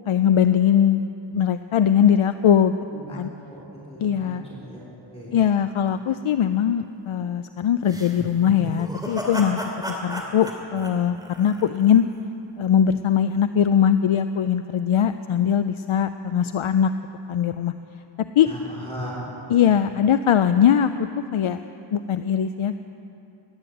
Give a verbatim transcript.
kayak ngebandingin mereka dengan diri aku gitu kan. Oh gitu Iya. maksudnya ya? Oke. Ya, kalau aku sih memang, eee, sekarang kerja di rumah ya, tapi itu emang keputusan aku, eee, karena aku ingin, eee, membersamai anak di rumah. Jadi aku ingin kerja sambil bisa, eee, ngasuh anak gitu kan di rumah. Tapi Nah paham. iya, ada kalanya aku tuh kayak bukan iri sih ya,